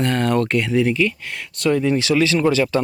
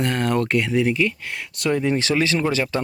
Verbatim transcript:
Okay దీనికి so దీనికి solution కూడా చెప్తాను.